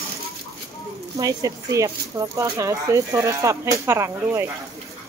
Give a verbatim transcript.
ไม่เสียบๆแล้วก็หาซื้อโทรศัพท์ให้ฝรั่งด้วย